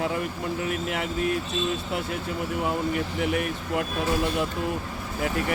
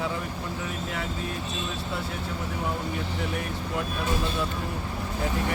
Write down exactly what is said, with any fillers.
ठराविक मंडळींनी अगदी चोवीस तास याच्यामध्ये वाहून घेतलेले, स्पॉट ठरवला जातो त्या ठिकाणी